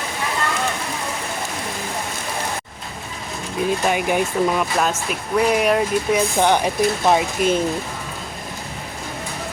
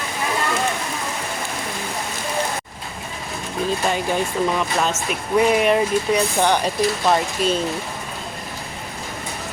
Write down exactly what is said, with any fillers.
Bili tayo guys ng mga plasticware. Dito yan sa, ito yung parking.